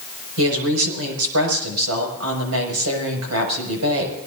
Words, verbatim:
He has recently expressed himself on the Mangasarian Corrapsy debate.